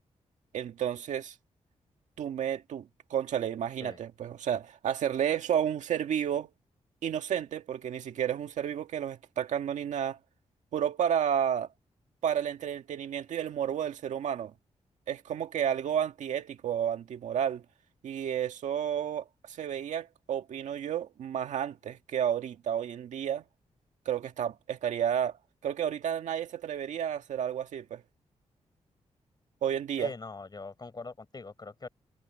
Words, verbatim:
Entonces, tú me, tú, cónchale, Sí. imagínate, pues, o sea, hacerle eso a un ser vivo inocente, porque ni siquiera es un ser vivo que los está atacando ni nada, puro para, para el entretenimiento y el morbo del ser humano. Es como que algo antiético, antimoral. Y eso se veía, opino yo, más antes que ahorita. Hoy en día, creo que está, estaría, creo que ahorita nadie se atrevería a hacer algo así, pues. Hoy en Sí, día. no, yo concuerdo contigo. Creo que